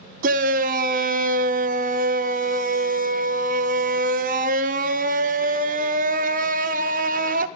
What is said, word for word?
(no speech)